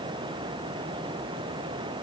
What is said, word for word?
(no speech)